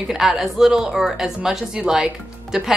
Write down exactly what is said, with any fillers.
You can add as little or as much as you like, depending